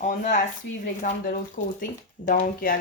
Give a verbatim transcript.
on a à suivre l'exemple de l'autre côté. Donc,